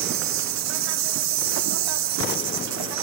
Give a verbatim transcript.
(no speech)